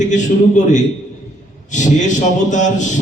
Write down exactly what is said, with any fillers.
থেকে শুরু করে শেষ অবতার